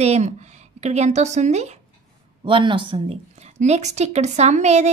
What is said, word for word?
same ఇక్కడికి ఎంత వస్తుంది వన్ వస్తుంది నెక్స్ట్ ఇక్కడ సమ్ ఏదైతే